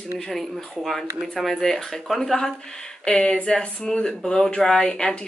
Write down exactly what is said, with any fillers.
שאני מכורה, אני תמיד שמה את זה אחרי כל מקלחת. זה הסמוד בלו דריי אנטי